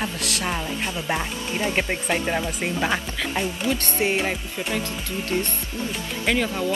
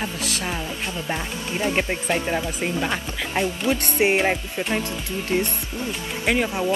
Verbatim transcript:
have a shower, like have a bath. You know, I get excited about saying bath. I would say, like, if you're trying to do this, ooh, any of our